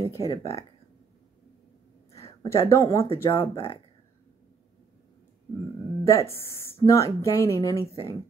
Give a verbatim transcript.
Communicated back. Which I don't want the job back. That's not gaining anything.